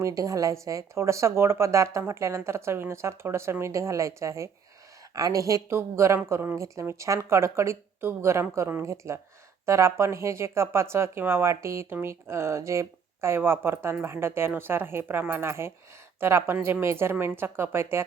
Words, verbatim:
मीठ घालायचं आहे. थोडंसं गोड पदार्थ म्हटल्यानंतर चवीनुसार थोडंसं मीठ घालायचं आहे. आणि हे तूप गरम करून घेतलं मी, छान कडकडीत तूप गरम करून घेतलं. तर आपण हे जे कपाचं किंवा वाटी तुम्ही जे काही वापरताना भांडं त्यानुसार हे प्रमाण आहे. तर आपण जे मेजरमेंटचा कप आहे त्या